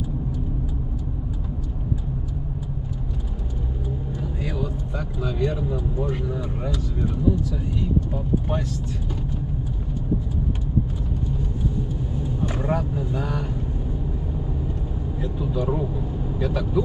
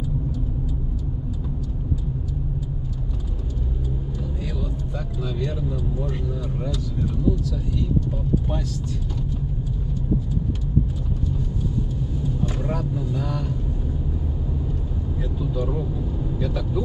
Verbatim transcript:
И вот так, наверное, можно развернуться и попасть обратно на эту дорогу. Я так думаю.